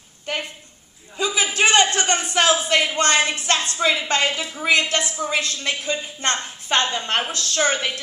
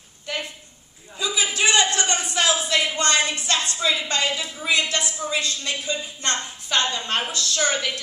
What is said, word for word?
They've, who could do that to themselves, they'd whine, exasperated by a degree of desperation they could not fathom. I was sure they did.